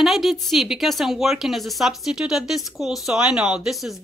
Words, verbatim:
And I did see, because I'm working as a substitute at this school, so I know this is